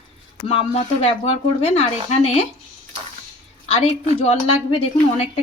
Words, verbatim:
মাপ মতো ব্যবহার করবেন। আর এখানে আর একটু জল লাগবে, দেখুন অনেকটা